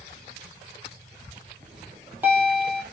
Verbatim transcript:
(no speech)